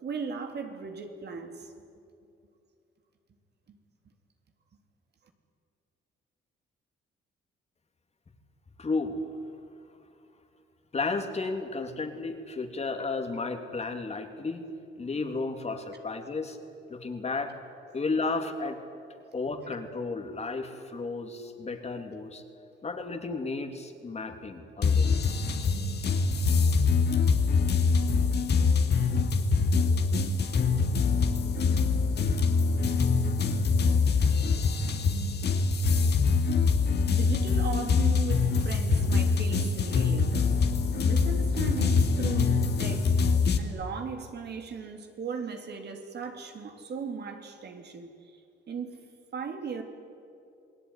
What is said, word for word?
We laugh at rigid plans. True. Plans change constantly. Future us might plan lightly, leave room for surprises. Looking back, we will laugh at over control. Life flows better loose. Not everything needs mapping always. Digital arguing with friends might feel silly later. Misunderstandings through text and long explanations, cold messages, such mo- so much tension. In five years,